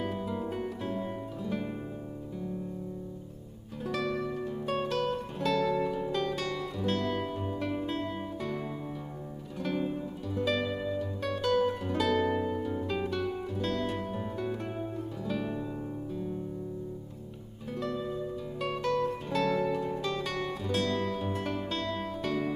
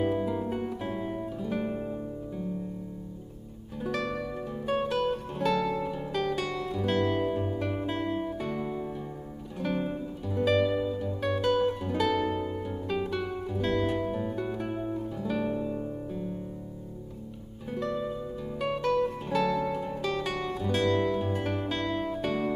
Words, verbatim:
(no speech)